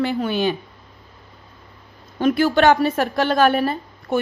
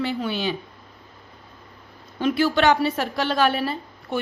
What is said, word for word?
में हुए हैं उनके ऊपर आपने सर्कल लगा लेना है।